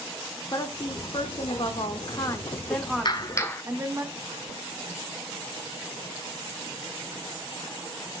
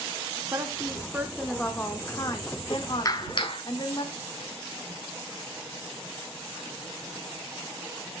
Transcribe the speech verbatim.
Let us be first and above all kind, then honest, and then let's